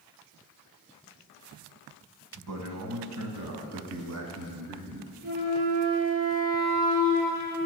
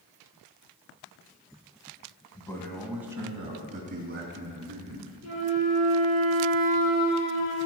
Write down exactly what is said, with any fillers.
But it almost turned out that the lacking